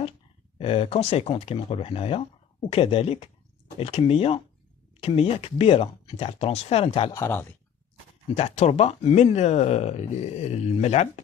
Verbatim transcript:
كونسيكونت كما نقولوا حنايا، وكذلك الكميه كميه كبيره نتاع الترانسفير نتاع الاراضي نتاع التربه من الملعب